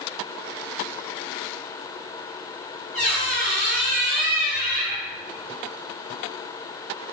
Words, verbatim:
(no speech)